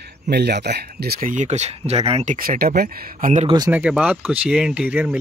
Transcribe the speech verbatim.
मिल जाता है, जिसका ये कुछ जायगांटिक सेटअप है। अंदर घुसने के बाद कुछ ये इंटीरियर मिल